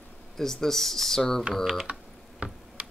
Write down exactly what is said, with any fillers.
is this server